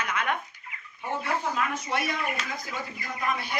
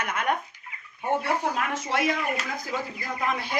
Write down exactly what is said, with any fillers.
العلف هو بيوفر معانا شويه وفي نفس الوقت بيدينا طعم حلو.